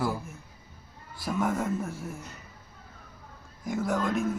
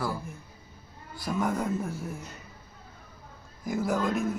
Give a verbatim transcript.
समाधान नसेल. एकदा वडील